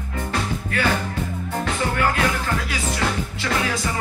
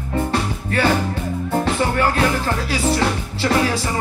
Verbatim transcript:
Yeah. So we all get a look at the history. Tribulation.